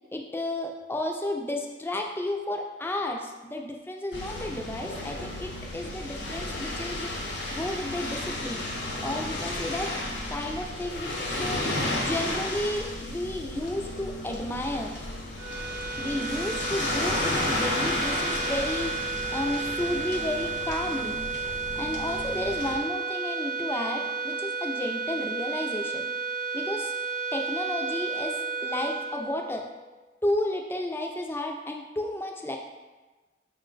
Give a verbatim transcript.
It uh, also distract you for hours. The difference is not the device. I think it is the difference which is go with the discipline, or you can say that kind of thing which uh, generally we used to admire. We used to do it on a daily basis very um, soothly, very calmly. And also there is one more thing I need to add, which is a gentle realization. Because technology is like a water. Too little life is hard, and too much like